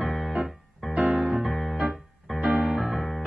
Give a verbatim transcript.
(no speech)